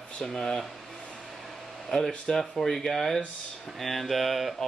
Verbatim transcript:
some uh, other stuff for you guys, and uh, I'll